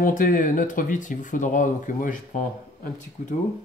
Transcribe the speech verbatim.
Pour monter notre vitre, il vous faudra, donc moi je prends un petit couteau.